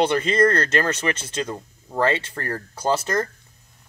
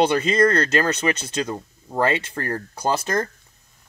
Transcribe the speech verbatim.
are here, your dimmer switch is to the right for your cluster.